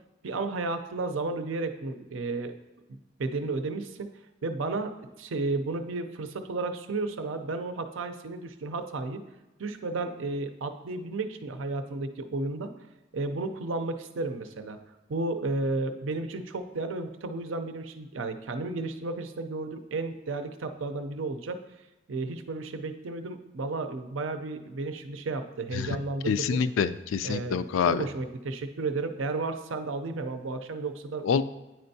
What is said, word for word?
bir an hayatından zaman ödeyerek bunun e, bedelini ödemişsin ve bana şey, bunu bir fırsat olarak sunuyorsan abi, ben o hatayı, senin düştüğün hatayı düşmeden e, atlayabilmek için hayatımdaki oyunda e, bunu kullanmak isterim mesela. Bu e, benim için çok değerli ve bu kitap o yüzden benim için, yani kendimi geliştirmek açısından gördüğüm en değerli kitaplardan biri olacak. E, hiç böyle bir şey beklemiyordum. Valla bayağı bir beni şimdi şey yaptı, heyecanlandırdı bu. Kesinlikle, kesinlikle Ee, oku Çok abi. hoşuma gitti. Teşekkür ederim. Eğer varsa sen de alayım hemen bu akşam, yoksa da Ol,